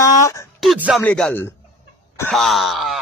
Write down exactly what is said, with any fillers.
Tout zam légal. Ha!